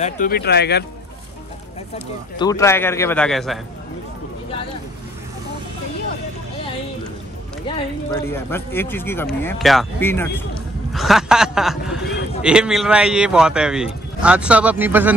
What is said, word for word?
तू भी ट्राई कर, तू ट्राई करके बता कैसा है। बढ़िया है, बस एक चीज की कमी है। क्या? पीनट्स। ये मिल रहा है, ये बहुत है अभी। आज सब अपनी पसंद